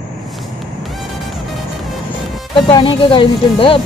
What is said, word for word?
പണിയൊക്കെ കഴിഞ്ഞിട്ടുണ്ട്.